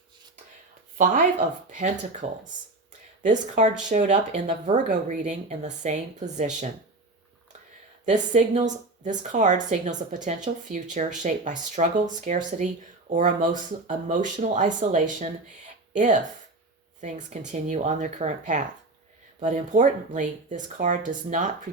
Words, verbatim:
Five of Pentacles. This card showed up in the Virgo reading in the same position. This signals, this card signals a potential future shaped by struggle, scarcity, or emo- emotional isolation if things continue on their current path. But importantly, this card does not